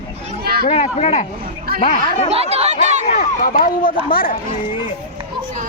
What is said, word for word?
ಬಾ ಬಾ ಬಾ ಬಾ